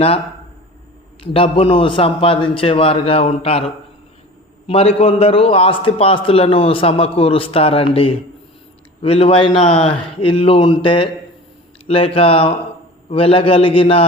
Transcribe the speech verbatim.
డబ్బును సంపాదించేవారుగా ఉంటారు. మరికొందరు ఆస్తిపాస్తులను సమకూరుస్తారండి. విలువైన ఇల్లు ఉంటే లేక వెలగలిగిన